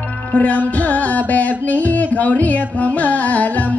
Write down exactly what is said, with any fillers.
รำท่าแบบนี้เขาเรียกพม่าลำ